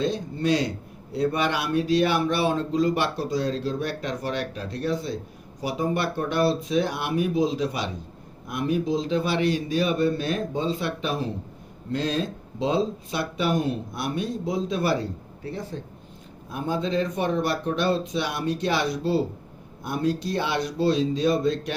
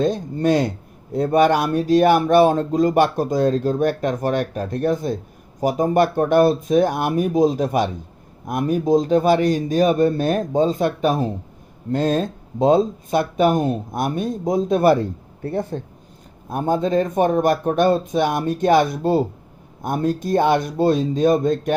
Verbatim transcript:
মেয়ে। এবার আমি দিয়ে আমরা অনেকগুলো বাক্য তৈরি করবো একটার পর একটা, ঠিক আছে। প্রথম বাক্যটা হচ্ছে আমি বলতে পারি। আমি বলতে পারি হিন্দি হবে মে বল সাকতা হুঁ। মে বল সাকতা হুঁ, আমি বলতে পারি, ঠিক আছে। আমাদের এর পরের বাক্যটা হচ্ছে আমি কি আসবো। আমি কি আসবো হিন্দি হবে ক্যা